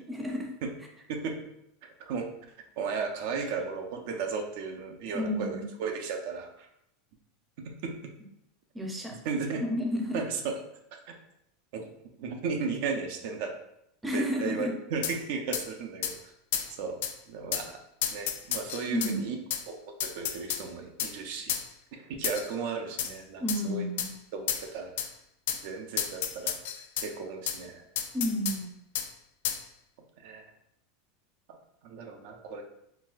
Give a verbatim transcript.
お前は可愛いから俺怒ってんだぞっていうような声が聞こえてきちゃったら、よっしゃ。全然、そう、何ニヤニヤしてんだって絶対言われる気がするんだけど、そう、だからね、まあそういうふうに怒ってくれてる人もいるし、逆もあるしね、なんかすごいと思ってたら、全然だったら結構思うしね。うん。ね、あ、なんだろうな、これ。